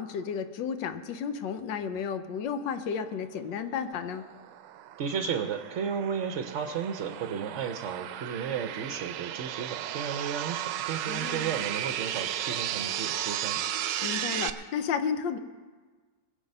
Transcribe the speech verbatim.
防止这个植物长寄生虫，那有没有不用化学药品的简单办法呢？的确是有的，可以用温盐水擦身子，或者用艾草、苦菊叶煮水给鸡洗澡，这样为安全。并且用中药也能够减少寄生虫的滋生。明白了，那夏天特别